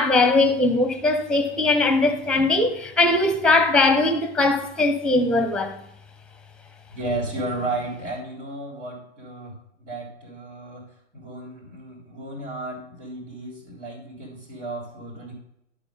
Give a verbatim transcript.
valuing emotional safety and understanding, and you start valuing the consistency in your work. Yes, you're right. And you know what? Uh, that uh, gone, mm, gone are the days, like we can say, of uh, twenty